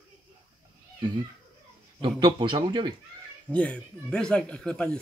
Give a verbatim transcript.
Mhm. To, to po žaluďovi? Nie, bez klepania